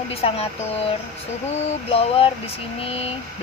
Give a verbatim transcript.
Bisa ngatur suhu blower di sini.